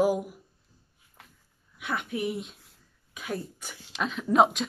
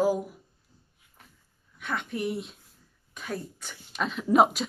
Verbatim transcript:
happy Kate, and not just